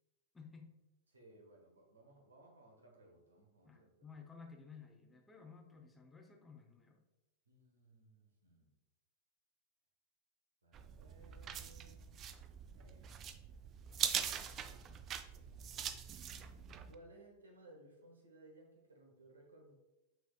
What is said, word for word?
Sí, bueno, va- vamos, vamos con otra pregunta, vamos con otra Ah, vamos a ir pregunta. con las que tienes ahí. Después vamos actualizando esa con las nuevas. Mhm. Para ver. ¿Cuál es el tema de Luis Fonsi y Daddy Yankee que rompió récord